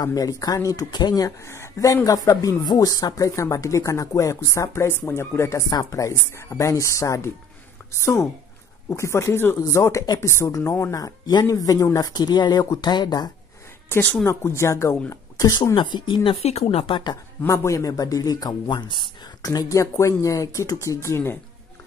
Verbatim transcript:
Amerikani to Kenya. Then ghafla bin vu surprise na badilika na kuwa ya kusurprise mwenye kuleta surprise ambaye ni Shadi. So ukifuatilia zote episode unaona yani venye unafikiria leo kutaeda, kesho unakujaga una kesho unafi, inafika unapata mambo yamebadilika once. Tunaingia kwenye kitu kingine.